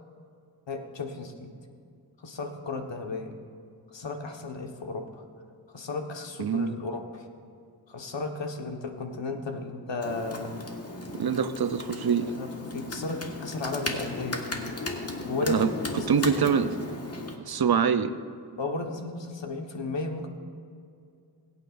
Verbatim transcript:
تشامبيونز ليج، خسرك الكرة الذهبية، خسرك أحسن لعيب في أوروبا، خسرك كأس السوبر الأوروبي، خسرك كأس الانتركونتيننتال اللي أنت اللي انت كنت هتدخل فيه، خسرك كأس العالم للأندية. كنت ممكن تعمل سباعية. هو برضه نسبة توصل سبعين في المية ممكن